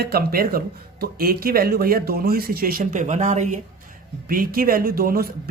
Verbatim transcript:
compare करूं तो ए की वैल्यू भैया दोनों ही सिचुएशन पे वन आ रही है, बी की वैल्यू दोनों